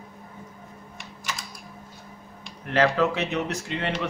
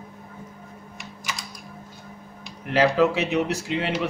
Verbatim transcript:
laptop के जो भी स्क्रीन है इनको